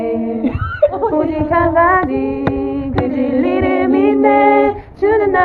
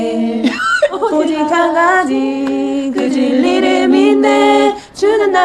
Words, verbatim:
오직 한 가지 그 진리를 믿네 주는 나